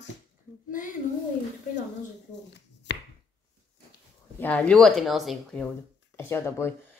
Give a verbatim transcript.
Nē, nu, tu pieļauj milzīgu kļūdu. Jā, ļoti milzīgu kļūdu. Es jau dabūju